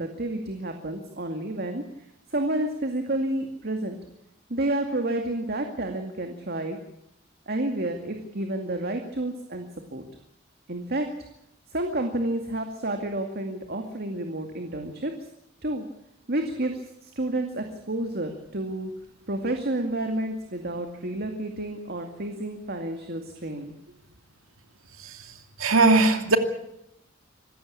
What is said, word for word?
Productivity happens only when someone is physically present. They are providing that talent can thrive anywhere if given the right tools and support. In fact, some companies have started often offering remote internships too, which gives students exposure to professional environments without relocating or facing financial strain. The